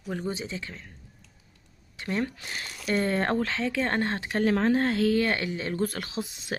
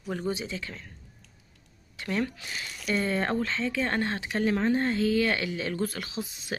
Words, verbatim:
والجزء ده كمان. تمام. آه اول حاجه انا هتكلم عنها هي الجزء الخاص